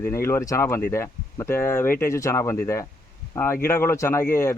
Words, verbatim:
ಇಳುವರಿ ಚೆನ್ನಾಗಿ ಬಂದಿದೆ, ಮತ್ತು ವೆಯ್ಟೇಜು ಚೆನ್ನಾಗಿ ಬಂದಿದೆ, ಗಿಡಗಳು ಚೆನ್ನಾಗಿ